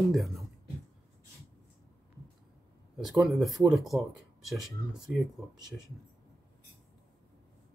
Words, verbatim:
There now. It's gone to the four o'clock position, the three o'clock position.